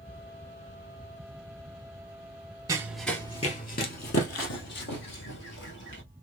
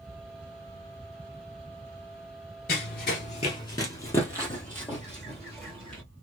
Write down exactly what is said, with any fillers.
(no speech)